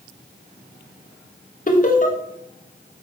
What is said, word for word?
(no speech)